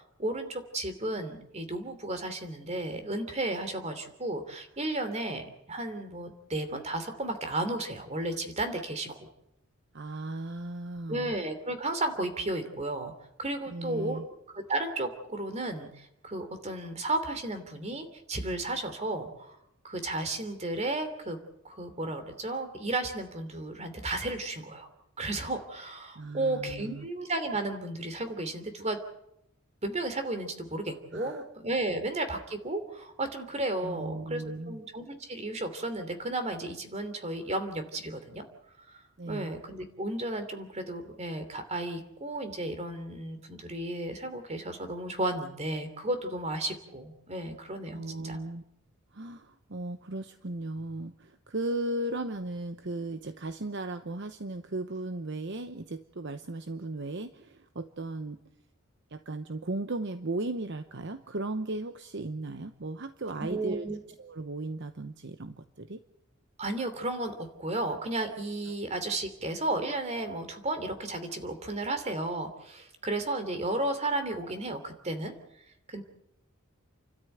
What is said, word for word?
오른쪽 집은 이 노부부가 사시는데 은퇴하셔 가지고 일 년에 한 뭐 네 번 다섯 번밖에 안 오세요. 원래 집이 딴 데 계시고. 아. 네. 그러니까 항상 거의 비어 있고요. 그리고 또 오 음. 그 다른 쪽으로는 그 어떤 사업하시는 분이 집을 사셔서 그 자신들의 그 그 뭐라 그러죠? 일하시는 분들한테 다세를 주신 거예요. 그래서 어 아. 굉장히 많은 분들이 살고 계시는데 누가 몇 명이 살고 있는지도 모르겠고 예 맨날 바뀌고 아 좀 그래요. 그래서 좀 음. 정을 칠 이웃이 없었는데 그나마 이제 이 집은 저희 옆 옆집이거든요. 예. 네. 근데 온전한 좀 그래도 예 가 아이 있고 인제 이런 분들이 살고 계셔서 너무 좋았는데 그것도 너무 아쉽고 예 그러네요 진짜. 어. 어 그러시군요. 그러면은 그 이제 가신다라고 하시는 그분 외에 이제 또 말씀하신 분 외에 어떤 약간 좀 공동의 모임이랄까요? 그런 게 혹시 있나요? 뭐 학교 아이들 어. 중심으로 모인다든지 이런 것들이? 아니요. 그런 건 없고요. 그냥 이 아저씨께서 일 년에 뭐 두 번 이렇게 자기 집을 오픈을 하세요. 그래서 이제 여러 사람이 오긴 해요 그때는. 근